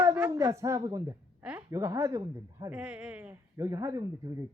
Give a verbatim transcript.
하백운데 사백운데. 에? 여기 하백운데 하백. 예, 예, 예. 여기 하백운데 저기